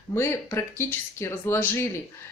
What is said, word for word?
Мы практически разложили